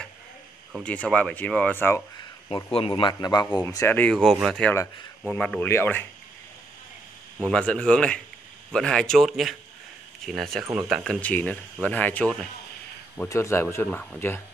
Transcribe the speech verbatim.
không chín sáu ba bảy chín ba ba sáu. Một khuôn một mặt là bao gồm sẽ đi gồm là theo là một mặt đổ liệu này, một mặt dẫn hướng này, vẫn hai chốt nhé, chỉ là sẽ không được tặng cân chì nữa, vẫn hai chốt này, một chốt dày một chốt mỏng, được chưa?